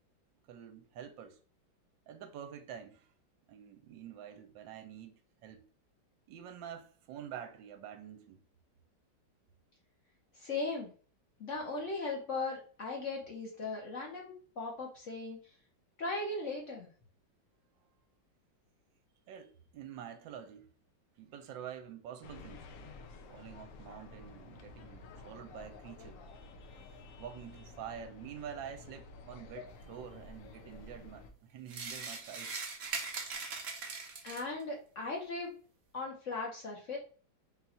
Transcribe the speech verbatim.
helpers at the perfect time. I mean, meanwhile, when I need help, even my phone battery abandons me. Same. The only helper I get is the random pop up saying, try again later. Well, in mythology, people survive impossible things, falling off mountain, getting swallowed by a creature, walking through fire. Meanwhile, I slip on wet floor and get injured my and injure my side. And I trip on flat surface,